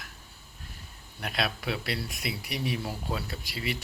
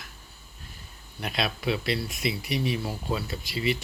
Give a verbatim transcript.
นะครับเผื่อเป็นสิ่งที่มีมงคลกับชีวิต